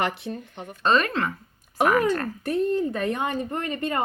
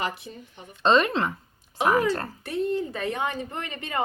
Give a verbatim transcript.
sakin. Fazla... Ağır mı sence? Ağır değil de yani böyle biraz